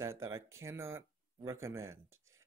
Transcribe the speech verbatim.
that that I cannot recommend.